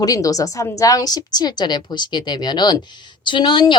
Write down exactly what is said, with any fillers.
고린도서 삼 장 십칠 절에 보시게 되면은 주는